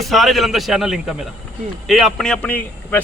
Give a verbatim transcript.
ਸਾਰੇ ਜਲੰਧਰ ਸ਼ਹਿਰ ਨਾਲ ਲਿੰਕ ਆ ਮੇਰਾ। ਇਹ ਆਪਣੀ ਆਪਣੀ